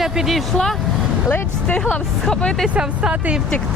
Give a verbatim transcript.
Я підійшла, ледь встигла схопитися, встати і втекти.